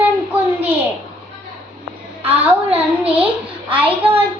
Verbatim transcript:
అనుకుంది. ఆవులన్నీ ఐగా